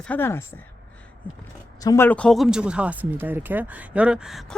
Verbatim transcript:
사다 놨어요. 정말로 거금 주고 사왔습니다. 이렇게 여러